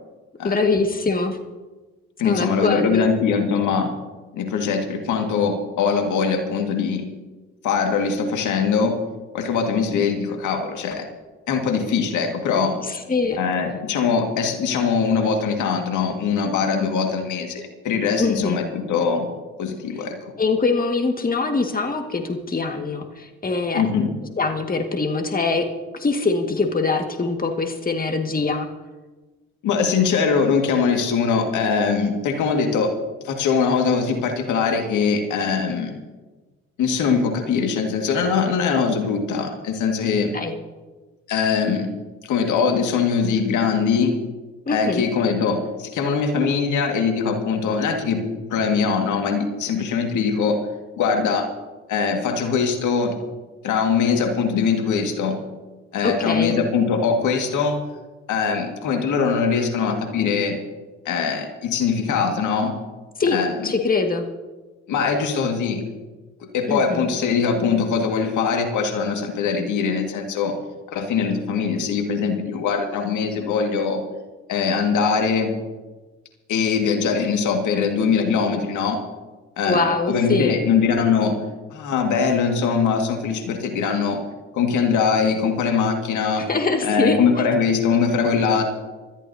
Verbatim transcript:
Bravissimo, Quindi sono insomma lo, lo vedo d'accordo. anch'io insomma nei progetti, per quanto ho la voglia appunto di farlo, li sto facendo, qualche volta mi sveglio e dico cavolo, cioè è un po' difficile, ecco, però Sì. eh, diciamo, è, diciamo una volta ogni tanto, no? Una barra due volte al mese, per il resto insomma è Mhm. tutto positivo, ecco. E in quei momenti no, diciamo che tutti hanno. Eh, a chi Mhm. chiami per primo? Cioè, chi senti che può darti un po' questa energia? Ma sincero, non chiamo nessuno, ehm, perché come ho detto, faccio una cosa così particolare che ehm, nessuno mi può capire, cioè nel senso non, è- non è una cosa brutta, nel senso che, Ok. ehm, come ho detto, ho dei sogni così grandi eh, che, Mhm. come ho detto, si chiamano mia famiglia e gli dico appunto, neanche che problemi ho, no, ma gli- semplicemente gli dico, guarda, eh, faccio questo, tra un mese appunto divento questo, eh, Ok. tra un mese appunto ho questo eh, come tu loro non riescono a capire eh, il significato, no? Sì, ci Eh, credo. ma è giusto così. E poi appunto Mhm. se dico appunto cosa voglio fare, poi ci avranno sempre da ridire, nel senso alla fine è la tua famiglia. Se io per esempio dico guarda tra un mese voglio eh, andare e viaggiare, ne so, per duemila chilometri, no? Eh, Wow, ovviamente non sì. diranno ah bello, insomma, sono felice per te, diranno con chi andrai, con quale macchina, eh, come farai Sì. questo, come farai quell'altro.